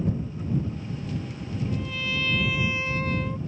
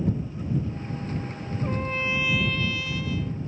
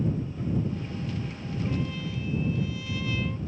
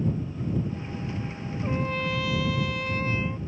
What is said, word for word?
(no speech)